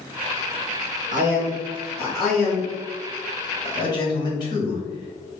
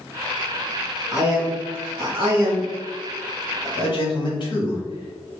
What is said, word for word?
I am... I am... a gentleman too.